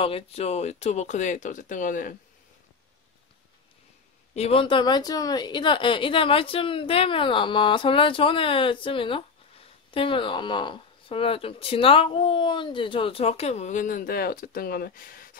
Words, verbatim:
하겠죠. 유튜버 크리에이터 어쨌든 간에. 이번 달 말쯤, 이달, 예, 이달 말쯤 되면 아마 설날 전에쯤이나? 되면 아마 설날 좀 지나고, 인지 저도 정확히 모르겠는데, 어쨌든 간에.